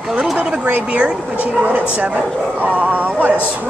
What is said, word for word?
A little bit of a gray beard, which he would at seven. Aw, what a sweet